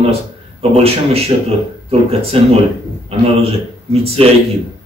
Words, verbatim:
У нас по большому счету только С ноль, она уже не С один.